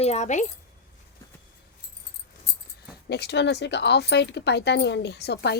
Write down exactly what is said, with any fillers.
యాభై. Next one వచ్చేసరికి of వైట్కి Paithani అండి. సో పై